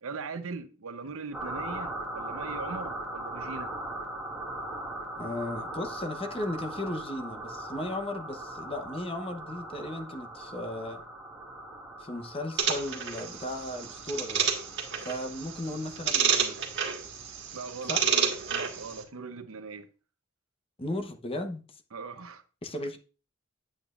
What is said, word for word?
رضا عادل ولا نور اللبنانية ولا مي عمر ولا روجينا؟ آه بص انا فاكر ان كان في روجينا بس مي عمر، بس لا مي عمر دي تقريبا كانت في في مسلسل بتاع الاسطوره ده، فممكن نقول مثلا هي. لا غلط، صح. نور. لا غلط، نور اللبنانية. نور بجد. اه. بس